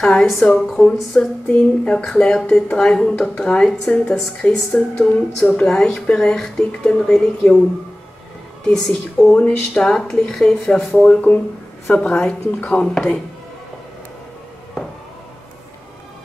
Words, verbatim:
Kaiser Konstantin erklärte dreihundertdreizehn das Christentum zur gleichberechtigten Religion, die sich ohne staatliche Verfolgung verbreiten konnte.